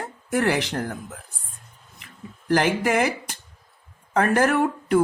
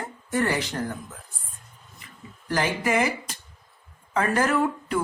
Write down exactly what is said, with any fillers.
irrational numbers. Like that, under root two